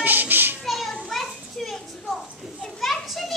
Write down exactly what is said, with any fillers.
Shh.